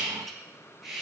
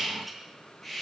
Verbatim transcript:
(no speech)